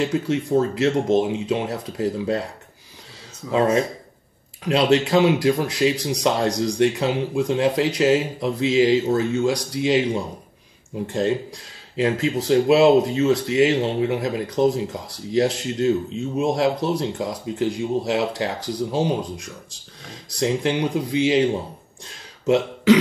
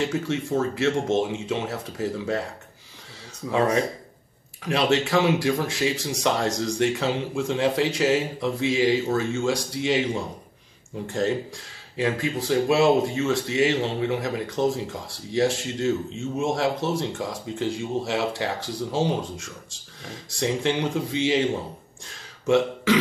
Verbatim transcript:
typically forgivable and you don't have to pay them back. That's nice. All right. Now, they come in different shapes and sizes. They come with an F H A, a V A, or a U S D A loan. Okay? And people say, well, with the U S D A loan, we don't have any closing costs. Yes, you do. You will have closing costs because you will have taxes and homeowners insurance. Same thing with a V A loan. But